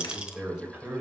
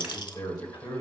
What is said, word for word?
They're they're clearly